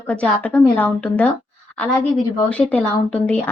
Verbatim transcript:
యొక్క జాతకం ఎలా ఉంటుందో, అలాగే వీరి భవిష్యత్తు ఎలా ఉంటుంది